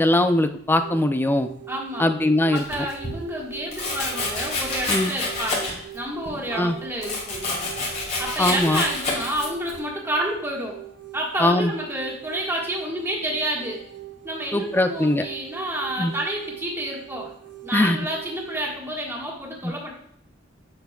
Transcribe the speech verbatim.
இதெல்லாம் உங்களுக்கு பார்க்க முடியும். ஆமா. அப்டின்லாம் அப்ப இருக்கும். இவங்க கேம்ஸ் வரவங்க ஒரு ம். இடத்துல இருப்பாங்க. நம்ம ஒரு ஆ. இடத்துல இருப்போம். அப்ப என்ன ஆமா. ஆயிடுச்சுன்னா, அவங்களுக்கு மட்டும் கரண்ட் போயிடும். அப்ப வந்து ஆம். நமக்கு தொலைக்காட்சியே ஒண்ணுமே தெரியாது. நம்ம என்ன சூப்பரா பண்ணுவோம் சொன்னீங்க. அப்டின்னா, ம். தலைய பிச்சுட்டு இருப்போம். நாங்கலாம் சின்ன பிள்ளையா இருக்கும்போது எங்க அம்மா போட்டு தொல்ல பண்